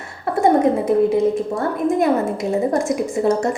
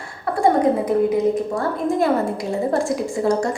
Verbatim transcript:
അപ്പോൾ നമുക്ക് ഇന്നത്തെ വീഡിയോയിലേക്ക് പോകാം. ഇന്ന് ഞാൻ വന്നിട്ടുള്ളത് കുറച്ച് ടിപ്സുകളൊക്കെ